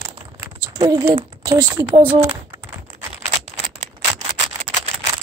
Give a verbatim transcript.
It's a pretty good twisty puzzle.